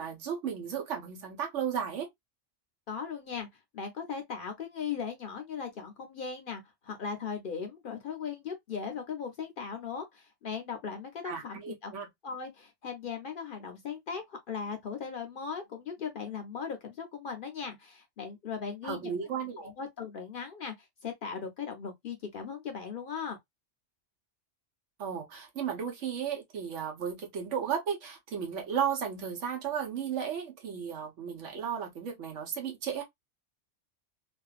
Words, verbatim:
và giúp mình giữ cảm hứng sáng tác lâu dài ấy? Có luôn nha, bạn có thể tạo cái nghi lễ nhỏ như là chọn không gian nè, hoặc là thời điểm, rồi thói quen giúp dễ vào cái vùng sáng tạo nữa. Bạn đọc lại mấy cái tác À, phẩm hay truyền cảm nha. coi, tham gia mấy cái hoạt động sáng tác hoặc là thử thể loại mới cũng giúp cho bạn làm mới được cảm xúc của mình đó nha. Bạn rồi bạn ghi Hợp nhận lý quá bạn nhỉ. qua từng đoạn ngắn nè, sẽ tạo được cái động lực duy trì cảm hứng cho bạn luôn á. Ồ, nhưng mà đôi khi ấy, thì, ờ, với cái tiến độ gấp ấy, thì mình lại lo dành thời gian cho các cái nghi lễ ấy, thì, ờ, mình lại lo là cái việc này nó sẽ bị trễ.